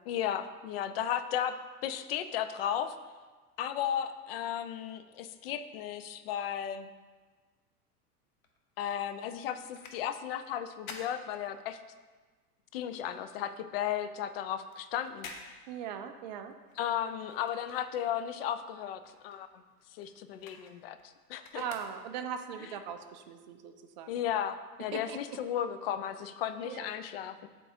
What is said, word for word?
Ja, ja, da hat da besteht der drauf, aber, ähm, es geht nicht, weil ähm, also ich habe es die erste Nacht habe ich's probiert, weil er hat echt es ging nicht anders. Der hat gebellt, der hat darauf bestanden. Ja, ja. Ähm, aber dann hat der nicht aufgehört, ähm, sich zu bewegen im Bett. Ah, und dann hast du ihn wieder rausgeschmissen sozusagen. Ja, ja, der ist nicht zur Ruhe gekommen, also ich konnte nicht einschlafen.